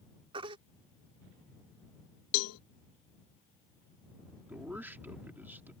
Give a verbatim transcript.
The worst of it is the